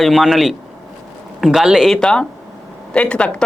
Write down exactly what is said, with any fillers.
ਮੰਨ ਲਈ ਗੱਲ ਇਹ ਤਾਂ ਇੱਥੇ ਤੱਕ